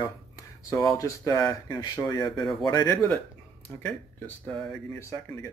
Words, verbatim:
So I'll just uh, gonna show you a bit of what I did with it. Okay, just uh, give me a second to get